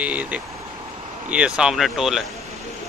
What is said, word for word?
ये देखो, ये सामने टोल है।